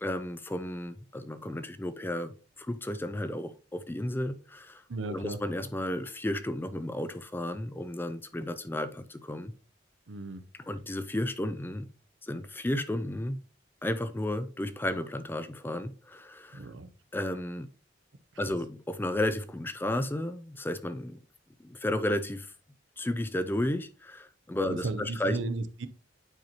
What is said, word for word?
Ähm, vom also, man kommt natürlich nur per Flugzeug dann halt auch auf die Insel. Ja, Und dann muss klar. man erst mal vier Stunden noch mit'm Auto fahren, um dann zu dem Nationalpark zu kommen. Mhm. Und diese vier Stunden sind vier Stunden einfach nur durch Palmölplantagen fahren. Ja. Ähm, Krass. also, auf 'ner relativ guten Straße. Das heißt, man fährt auch relativ zügig da durch, aber Das ist das halt wie so 'ne unterstreicht Industrie